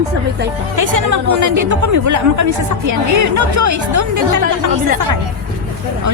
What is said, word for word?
Sabay tayo pa. Kaysa naman kung nandito kami, wala man kami sasakyan. Eh, no choice. Doon din talaga kami sasakay.